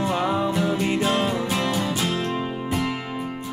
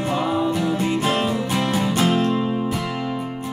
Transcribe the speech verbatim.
(no speech)